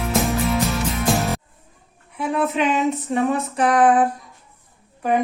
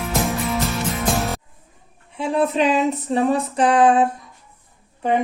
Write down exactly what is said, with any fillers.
Hello friends, नमस्कार.